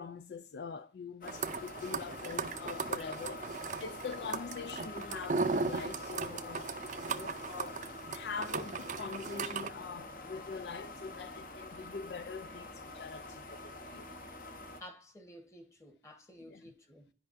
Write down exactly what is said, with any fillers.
promises uh, you must be with your love uh, forever. It's the conversation you have in your life. So, uh, you know, uh, have a conversation uh, with your life so that it can give you better dreams which are achievable for you. Absolutely true. Yeah. Absolutely true.